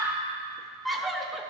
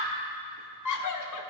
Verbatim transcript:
(no speech)